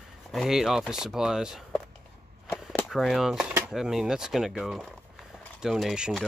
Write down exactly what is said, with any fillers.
I hate office supplies. Crayons, I mean, that's gonna go donation.